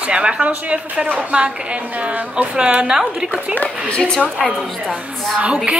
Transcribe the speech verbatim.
Dus ja, wij gaan ons nu even verder opmaken en uh, over uh, nou drie kwartier. Je ziet zo het eindresultaat. Oké. Okay.